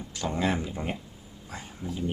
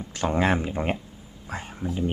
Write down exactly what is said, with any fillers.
สองง่ามอยู่ตรงเนี้ยมันจะมี